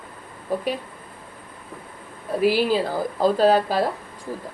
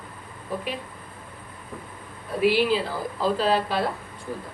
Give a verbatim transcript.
Okay, reunion అవుతుందా కాదా చూద్దాం.